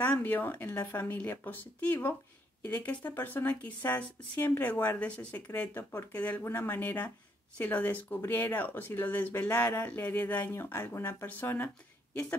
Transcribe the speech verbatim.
cambio en la familia positivo y de que esta persona quizás siempre guarde ese secreto porque de alguna manera si lo descubriera o si lo desvelara le haría daño a alguna persona y esta